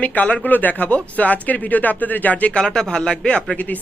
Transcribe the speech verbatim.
আমি কালারগুলো দেখাবো। সো আজকের ভিডিওতে আপনাদের যার যে কালারটা ভালো লাগবে আপনারা কিন্তু